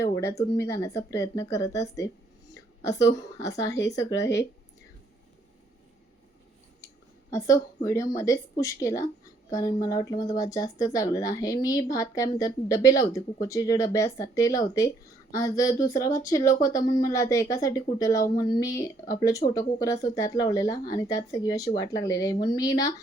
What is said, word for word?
ओढ्यातून मी जाण्याचा प्रयत्न करत असते. असो असं आहे सगळं. हे असं व्हिडिओमध्येच पुश केला कारण मला वाटलं माझा भात जास्त चांगला आहे. मी भात काय म्हणतात डबे लावते, कुकरचे जे डबे असतात ते लावते. आज दुसरा भात शिल्लक होता म्हणून मला आता एकासाठी कुठं लावू म्हणून मी आपलं छोटं कुकर असतो त्यात लावलेला आणि त्यात सगळी अशी वाट लागलेली आहे. म्हणून मी ना